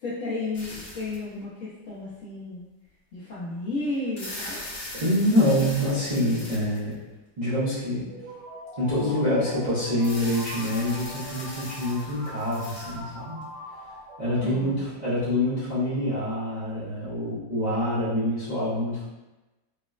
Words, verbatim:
Você tem, tem alguma questão assim de família? Não, assim, é, digamos que em todos os lugares que eu passei no Oriente Médio, eu sempre me senti muito em casa, assim, sabe? Era tudo muito, era tudo muito familiar, é, o, o árabe me soava muito